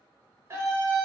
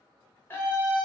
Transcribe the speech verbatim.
(no speech)